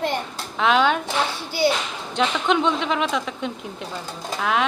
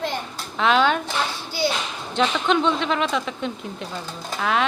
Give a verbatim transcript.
আর যতক্ষণ বলতে পারবো ততক্ষণ কিনতে পারবো। আর